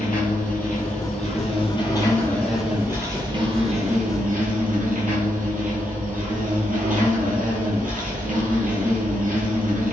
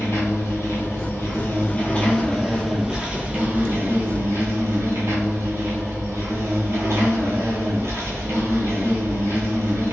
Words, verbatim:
(no speech)